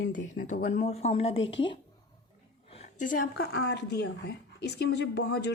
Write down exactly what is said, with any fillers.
देखना। तो one more formula देखिए, जैसे आपका आर दिया हुआ है, इसकी मुझे बहुत